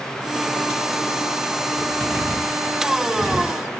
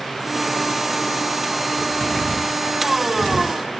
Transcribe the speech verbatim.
(no speech)